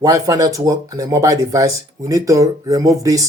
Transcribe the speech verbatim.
Wi-Fi network and a mobile device, we need to remove this